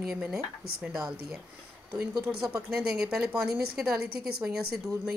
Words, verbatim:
ये मैंने इसमें डाल दिया। तो इनको थोड़ा सा पकने देंगे। पहले पानी में इसके डाली थी कि सवैयाँ से दूध में